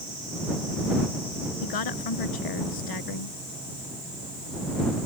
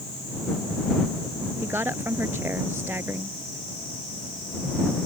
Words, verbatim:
She got up from her chair, staggering.